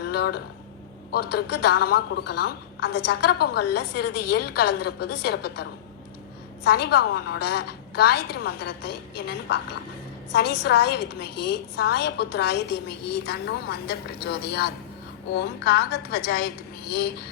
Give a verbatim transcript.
ஒருத்தருக்கு தானமாக கொடுக்கலாம். அந்த சக்கரை பொங்கலில் சிறிது எள் கலந்திருப்பது சிறப்பு தரும். சனி பகவானோட காயத்ரி மந்திரத்தை என்னன்னு பார்க்கலாம். சனீஸ்வராய வித்மகி சாய புத்திராய தீமகி தன்னோ மந்த பிரச்சோதயாத். ஓம் காகத்வஜாய வித்மகி